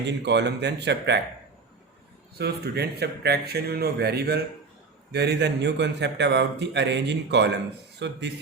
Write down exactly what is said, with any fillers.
in columns and subtract. So student, subtraction you know very well. There is a new concept about the arrange in columns. So this